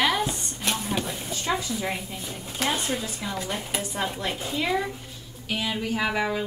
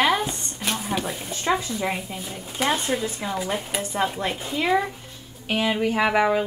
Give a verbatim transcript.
I guess I don't have like instructions or anything, but I guess we're just gonna lift this up like here, and we have our